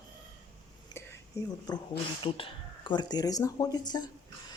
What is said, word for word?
І от проходжу. Тут квартири знаходяться.